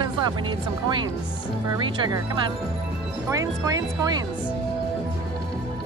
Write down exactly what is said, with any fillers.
What's up? We need some coins for a retrigger. Come on. Coins, coins, coins.